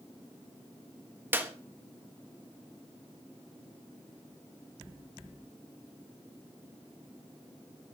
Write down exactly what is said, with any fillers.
(no speech)